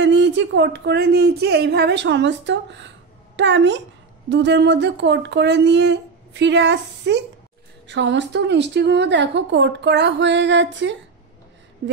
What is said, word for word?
নিয়েছি, কোট করে নিয়েছি। এইভাবে সমস্তটা আমি দুধের মধ্যে কোট করে নিয়ে ফিরে আসছি। সমস্ত মিষ্টিগুলো দেখো কোট করা হয়ে গেছে।